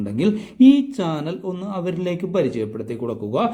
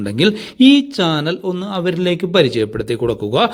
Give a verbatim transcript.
ഉണ്ടെങ്കിൽ ഈ ചാനൽ ഒന്ന് അവരിലേക്ക് പരിചയപ്പെടുത്തി കൊടുക്കുക.